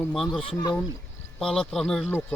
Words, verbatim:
मार्गदर्शन देऊन पालात राहणारे लोक